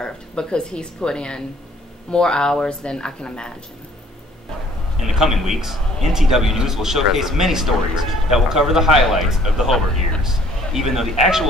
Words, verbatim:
because he's put in more hours than I can imagine. In the coming weeks, N T W News will showcase many stories that will cover the highlights of the Hobart years. Even though the actual